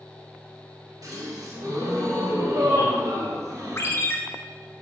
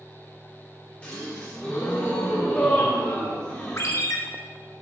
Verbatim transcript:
Mm.